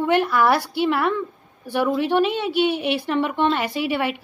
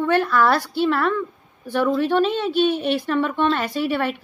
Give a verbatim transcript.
will ask कि ma'am ज़रूरी तो नहीं है कि इस नंबर को हम ऐसे ही डिवाइड